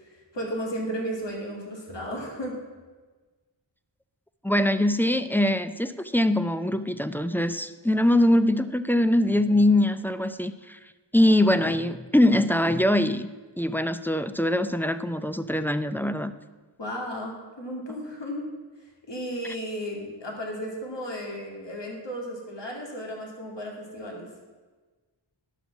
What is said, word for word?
Fue como siempre mi sueño frustrado. Bueno, yo sí, eh, sí escogían como un grupito, entonces éramos un grupito creo que de unas diez niñas, algo así. Y bueno, ahí estaba yo y, y bueno, estu- estuve de bostonera como dos o tres años, la verdad. ¡Wow! ¡Qué montón! ¿Y aparecías como en eventos escolares o era más como para festivales?